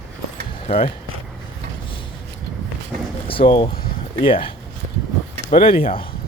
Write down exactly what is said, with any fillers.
Alright? So, yeah. But anyhow,